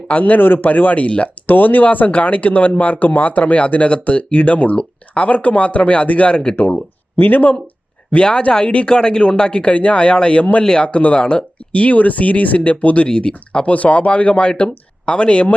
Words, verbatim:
അങ്ങനെ ഒരു പരിപാടിയില്ല. തോന്നിവാസം കാണിക്കുന്നവന്മാർക്ക് മാത്രമേ അതിനകത്ത് ഇടമുള്ളൂ, അവർക്ക് മാത്രമേ അധികാരം കിട്ടുള്ളൂ. മിനിമം വ്യാജ ഐ ഡി കാർഡെങ്കിലും ഉണ്ടാക്കി കഴിഞ്ഞാൽ അയാളെ എം എൽ എ ആക്കുന്നതാണ് ഈ ഒരു സീരീസിൻ്റെ പൊതുരീതി. അപ്പോൾ സ്വാഭാവികമായിട്ടും അവനെ എം